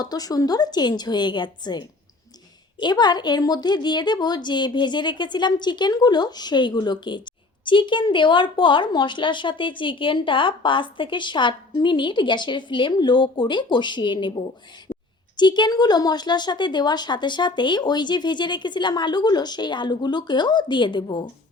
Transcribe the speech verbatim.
কত সুন্দর চেঞ্জ হয়ে গেছে। এবার এর মধ্যে দিয়ে দেব যে ভেজে রেখেছিলাম চিকেনগুলো, সেইগুলোকে। চিকেন দেওয়ার পর মশলার সাথে চিকেনটা পাঁচ থেকে সাত মিনিট গ্যাসের ফ্লেম লো করে কষিয়ে নেব। চিকেনগুলো মশলার সাথে দেওয়ার সাথে সাথেই ওই যে ভেজে রেখেছিলাম আলুগুলো, সেই আলুগুলোকেও দিয়ে দেব।